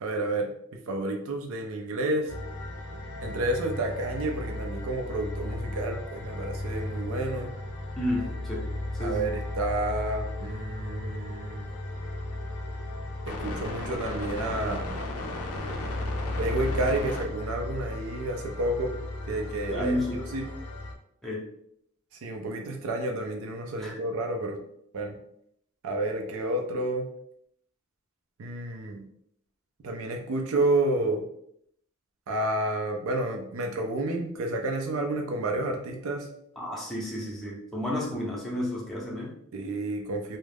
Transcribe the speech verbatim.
A ver, a ver, mis favoritos de en inglés. Entre esos está Kanye, porque también como productor musical pues, me parece muy bueno. Mm, sí, sí, a sí. ver, está. Mmm, escucho mucho también a Playboy Carti, que sacó un álbum ahí hace poco, que, que hay Music. Sí. sí, un poquito extraño, también tiene unos sonidos raros, pero bueno. A ver, ¿qué otro? Mm, también escucho a, bueno, Metro Boomin, que sacan esos álbumes con varios artistas. Ah, sí, sí, sí, sí. Son buenas combinaciones los que hacen, ¿eh? Y Confused